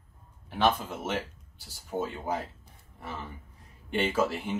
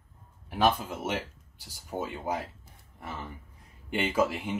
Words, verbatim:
enough of a lip to support your weight. Um, yeah, you've got the hinge